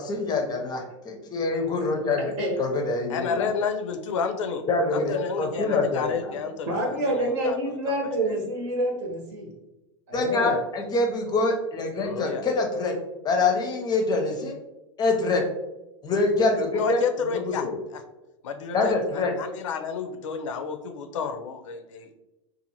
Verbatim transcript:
Sinja dana ke guru ta ko da ni ana red najib tu Anthony Anthony ngi je na kare ke Anthony Mami ya nga Israel Tennessee ira Tennessee. Danya Ayen. je bi go le gento yeah kana threat barari ngi to ne si a threat lel jalo no gede je to ya gubro ma dile that's tek a threat. na ni rana nu bito na wo ki bu tor wo ke